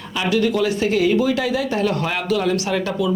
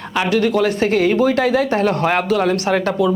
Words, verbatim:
আর যদি কলেজ থেকে এই বইটাই দেয় তাহলে হয় আব্দুল আলিম স্যারেরটা পড়বে